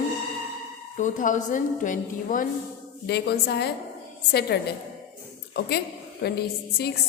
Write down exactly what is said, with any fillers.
Two thousand twenty one. Day कौन सा है? सैटरडे। Okay, twenty six